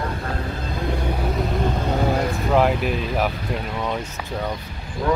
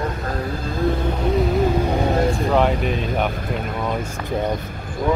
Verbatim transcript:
Uh, it's Friday afternoon, it's twelve